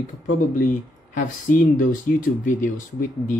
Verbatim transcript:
You could probably have seen those YouTube videos with the